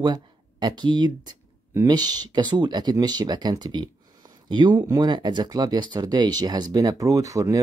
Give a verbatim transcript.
هو أكيد مش كسول، أكيد مش يبقى can't be. You Mona at the club yesterday. She has been abroad for nearly